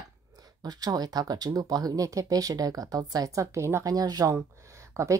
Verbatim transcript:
ở sau ấy thảo cả chứng đủ bảo hữu này thế bé sẽ đời cả tàu dài cho cái nó cái nhau rong có bé